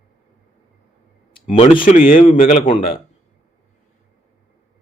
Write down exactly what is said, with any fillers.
మనుషులు ఏమి మిగలకుండా